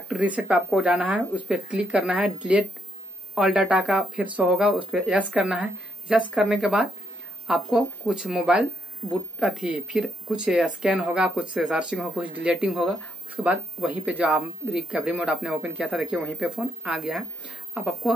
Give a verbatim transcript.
Reset पे आपको जाना है, उस पर क्लिक करना है, डिलीट ऑल डाटा का फिर शो होगा, उस पर यस करना है। यस करने के बाद आपको कुछ मोबाइल बूट थी, फिर कुछ स्कैन होगा, कुछ सर्चिंग होगा, कुछ डिलीटिंग होगा। उसके बाद वहीं पे जो आप रिकवरी मोड आपने ओपन किया था, देखिए वहीं पे फोन आ गया है। अब आपको